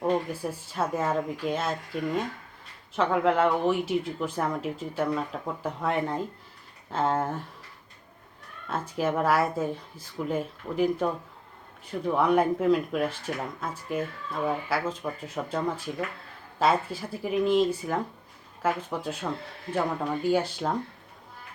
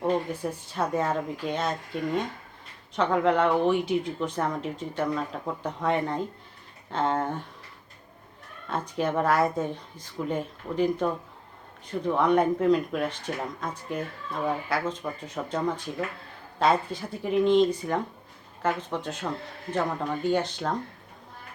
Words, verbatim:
ও গেছে ছাদে আরবিকে আয়াতকে নিয়ে। সকালবেলা ওই ডিউটি করছে, আমার ডিউটি তেমন একটা করতে হয় নাই। আজকে আবার আয়াতের স্কুলে, ওদিন তো শুধু অনলাইন পেমেন্ট করে আসছিলাম, আজকে আবার কাগজপত্র সব জমা ছিল, আয়াতকে সাথে করে নিয়ে গেছিলাম, কাগজপত্র সব জমা টমা দিয়ে আসলাম।